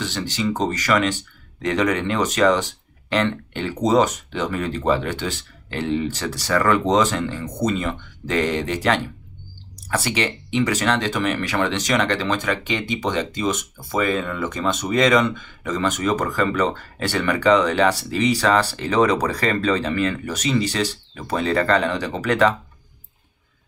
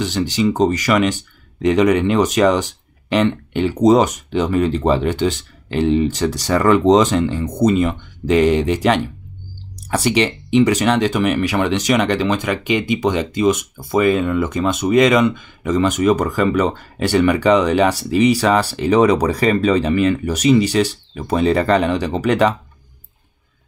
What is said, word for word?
sesenta y cinco billones de dólares negociados en el Q dos de dos mil veinticuatro. Esto es, el, se cerró el Q dos en, en junio de, de este año. Así que impresionante, esto me, me llamó la atención. Acá te muestra qué tipos de activos fueron los que más subieron. Lo que más subió, por ejemplo, es el mercado de las divisas, el oro, por ejemplo, y también los índices. Lo pueden leer acá, la nota completa.